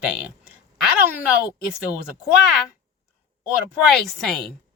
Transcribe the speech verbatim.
stand. I don't know if there was a choir or the praise team,